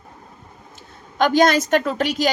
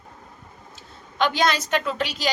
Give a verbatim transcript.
अब यहाँ इसका टोटल किया